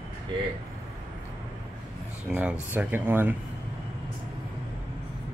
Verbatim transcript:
Okay. So now the second one.